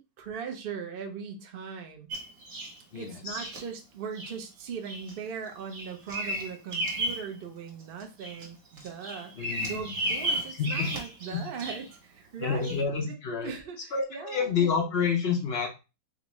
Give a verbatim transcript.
pressure every time. It's not Yes. just we're just sitting there on the front of the computer doing nothing. Duh. So of course it's not like that, Right, right? that is correct. Especially if the Yeah. operations manager